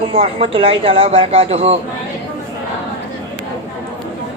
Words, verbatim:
warahmatullahi taala wabarakatuh.